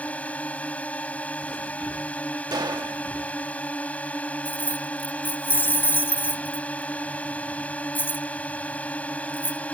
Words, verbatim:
(no speech)